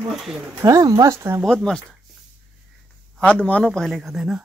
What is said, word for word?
है, मस्त है, बहुत मस्त। हद मानो पहले का देना।